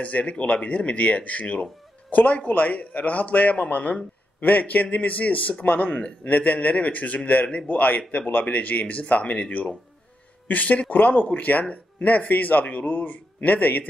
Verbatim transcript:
benzerlik olabilir mi diye düşünüyorum. Kolay kolay rahatlayamamanın ve kendimizi sıkmanın nedenleri ve çözümlerini bu ayette bulabileceğimizi tahmin ediyorum. Üstelik Kur'an okurken ne feyiz alıyoruz ne de